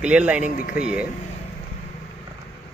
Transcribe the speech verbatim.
Clear lining दिख रही है।